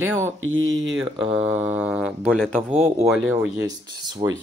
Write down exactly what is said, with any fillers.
Алео, и э, более того, у Алео есть свой